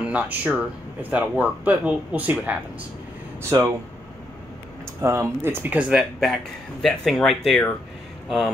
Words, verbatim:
I'm not sure if that'll work, but we'll we'll see what happens. So um, it's because of that back that thing right there. Um,